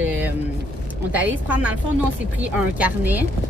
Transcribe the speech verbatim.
Euh, on est allé se prendre, dans le fond, nous on s'est pris un carnet